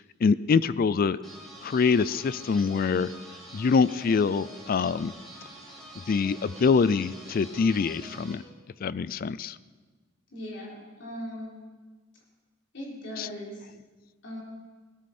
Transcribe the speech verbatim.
and integral to create a system where you don't feel um, the ability to deviate from it, if that makes sense. S-